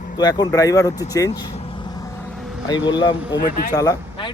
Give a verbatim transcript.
তো এখন ড্রাইভার হচ্ছে চেঞ্জ। আমি বললাম ওম একটু চালা।